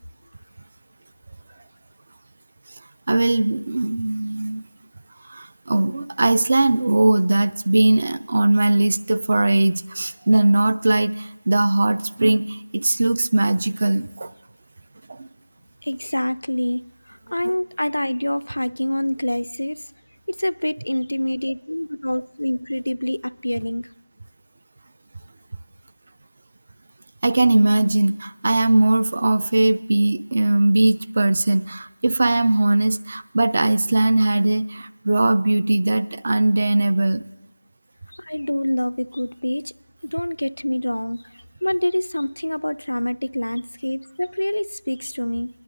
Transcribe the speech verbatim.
I will. mm, Oh, Iceland. Oh, that's been on my list for age. The North Light, the hot spring. It looks magical. Exactly. And, and the idea of hiking on glaciers, it's a bit intimidating but also incredibly appealing. I can imagine. I am more of a be- um, beach person, if I am honest. But Iceland had a raw beauty that undeniable. I do love a good beach, don't get me wrong, but there is something about dramatic landscapes that really speaks to me.